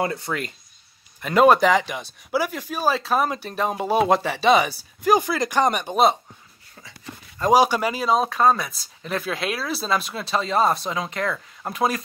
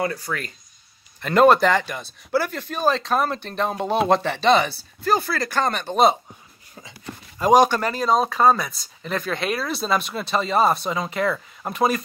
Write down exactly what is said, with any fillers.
it free. I know what that does. But if you feel like commenting down below what that does, feel free to comment below. I welcome any and all comments. And if you're haters, then I'm just going to tell you off, so I don't care. I'm twenty-four.